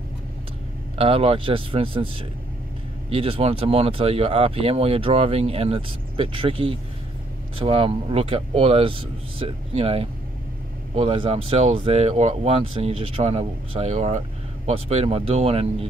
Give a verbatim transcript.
Uh, like just for instance, you just wanted to monitor your R P M while you're driving, and it's a bit tricky to um, look at all those, you know, all those um, cells there all at once, and you're just trying to say, all right, what speed am I doing? And you